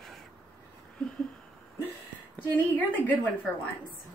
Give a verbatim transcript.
Jenny, you're the good one for once.